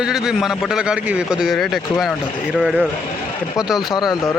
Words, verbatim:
మన పొట్టల కాడికి కొద్దిగా రేట్ ఎక్కువగానే ఉంటుంది. ఇరవై ఏడు వేలు ఇప్పత్తొలు ಸಾವಿರ వెళ్తారు.